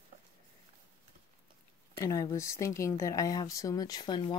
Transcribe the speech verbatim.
And I was thinking that I have so much fun